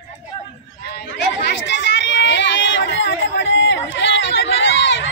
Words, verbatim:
Fast जा रहे हैं।